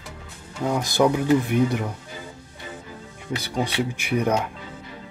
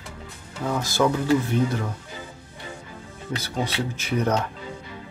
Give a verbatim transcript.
Ah, a sobra do vidro, ó. Deixa eu ver se consigo tirar.